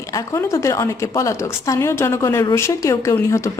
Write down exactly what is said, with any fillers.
এখনো তাদের অনেকে পলাতক। স্থানীয় জনগণের রোষে কেউ কেউ নিহত